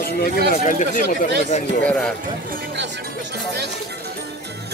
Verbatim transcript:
Καλλιτεχνήματα έχουμε κάνει εδώ πέρα.